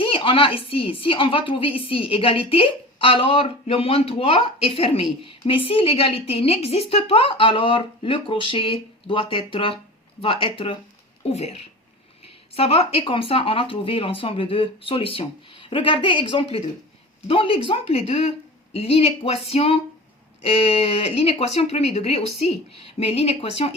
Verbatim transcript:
Si on a ici, si on va trouver ici égalité, alors le moins trois est fermé. Mais si l'égalité n'existe pas, alors le crochet doit être, va être ouvert. Ça va, et comme ça, on a trouvé l'ensemble de solutions. Regardez exemple deux. Dans l'exemple deux, l'inéquation, euh, l'inéquation premier degré aussi, mais l'inéquation